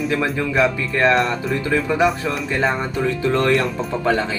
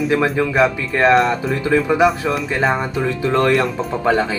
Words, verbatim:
demand yung Gapi, kaya tuloy-tuloy yung production, kailangan tuloy-tuloy ang pagpapalaki.